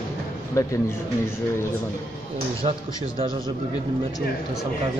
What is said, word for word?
lepiej niż, niż Zieloni. Rzadko się zdarza, żeby w jednym meczu ten sam karny